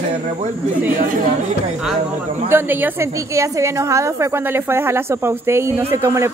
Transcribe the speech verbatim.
Se revuelve y ya queda rica y se ah, no, donde yo sentí que ella se había enojado fue cuando le fue a dejar la sopa a usted y no sé cómo le